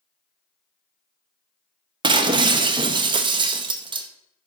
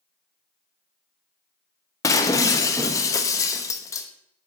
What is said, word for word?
(no speech)